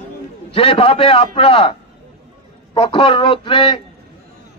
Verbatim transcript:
যেভাবে আপনারা প্রখর রৌদ্রে